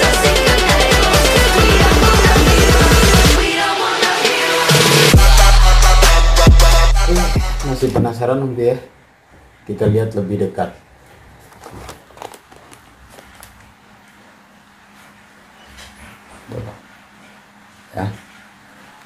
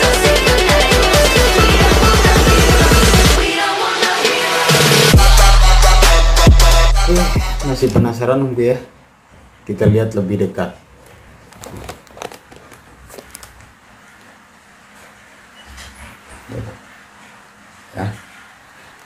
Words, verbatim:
Masih penasaran nunggu ya? Kita lihat lebih dekat. Ya.